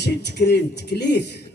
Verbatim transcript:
شي تكريم تكليف